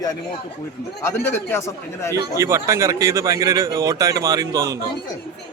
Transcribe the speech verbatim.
അനുമോൾക്ക് പോയിട്ടുണ്ട്. അതിന്റെ വ്യത്യാസം എങ്ങനെയായിരുന്നു? ഈ വട്ടം കറക്കിയത് ഭയങ്കര ഒരു വോട്ടായിട്ട് മാറി തോന്നുന്നുണ്ടോ?